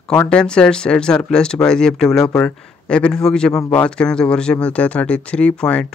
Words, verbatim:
Content sets ads are placed by the app developer. App info की जब हम बात करें तो वर्जन मिलता है थर्टी थ्री पॉइंट